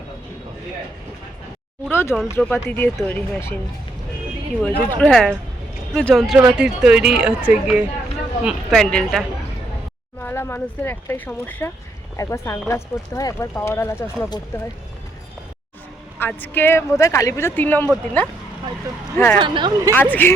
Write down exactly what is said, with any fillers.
পুরো যন্ত্রপাতি দিয়ে তৈরি মেশিন, কি বলছি, হ্যাঁ পুরো যন্ত্রপাতির তৈরি হচ্ছে গিয়ে প্যান্ডেলটা। মালা মানুষদের একটাই সমস্যা, একবার সানগ্লাস পরতে হয়, একবার পাওয়ারওয়ালা চশমা পরতে হয়। আজকে বোধহয় কালী পুজোর তিন নম্বর দিন না হয়তো, হ্যাঁ আজকে